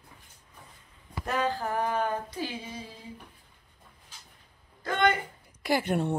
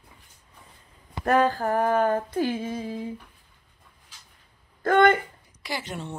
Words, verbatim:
Daar gaat hij. Doei. Kijk dan hoe